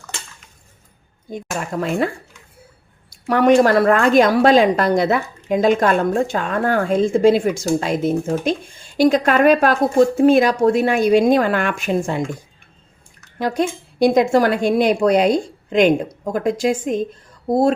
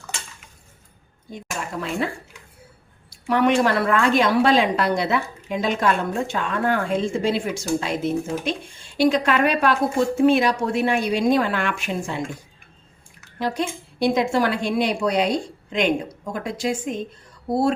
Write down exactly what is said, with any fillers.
ఇది రకమైన మామూలుగా మనం రాగి అంబలి అంటాం కదా, ఎండల కాలంలో చాలా హెల్త్ బెనిఫిట్స్ ఉంటాయి దీంతో. ఇంకా కరివేపాకు, కొత్తిమీర, పుదీనా ఇవన్నీ మన ఆప్షన్స్ అండి. ఓకే, ఇంతటితో మనకి ఎన్ని అయిపోయాయి? రెండు. ఒకటి వచ్చేసి ఊరు